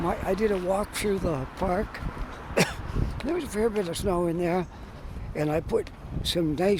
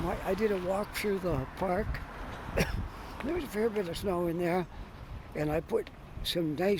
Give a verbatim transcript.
I did a walk through the park. There was a fair bit of snow in there, and I put some nice